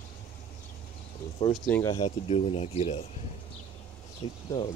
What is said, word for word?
The first thing I have to do when I get up, take the dog.